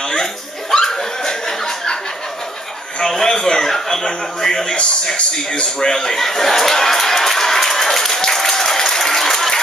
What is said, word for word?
However, I'm a really sexy Israeli.